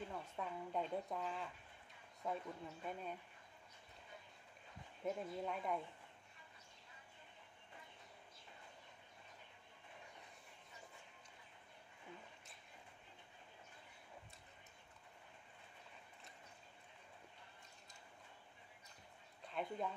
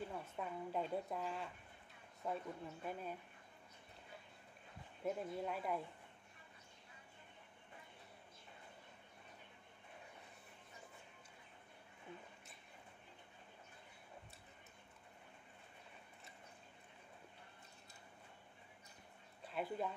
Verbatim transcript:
พี่น้องสั่งได้เด้อจ้าซอยอุดหนุนได้แน่เพื่อได้มีรายได้ขายสุยา